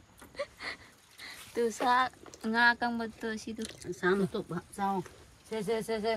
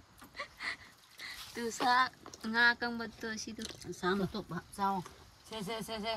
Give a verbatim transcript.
Từ xa nga căng bật từ xí từ. Sao mà tục sao? Xe xe xe xe.